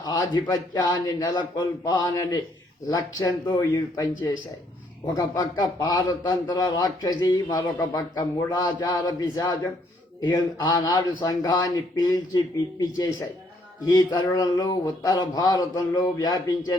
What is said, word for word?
ఆధిపత్యాన్ని నెలకొల్పానని లక్ష్యంతో ఇవి పనిచేశాయి. ఒక పక్క పారతంత్ర రాక్షసి, మరొక పక్క మూఢాచార పిశాచం ఆనాడు సంఘాన్ని పీల్చి పిప్పి చేశాయి. ఈ తరుణంలో ఉత్తర భారతంలో వ్యాపించిన